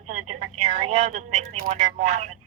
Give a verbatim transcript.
in a different area. This makes me wonder more if it's